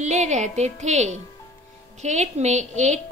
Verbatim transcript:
ले रहते थे। खेत में एक